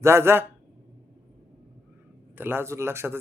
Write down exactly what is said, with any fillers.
जा जा. त्याला अजून लक्षातच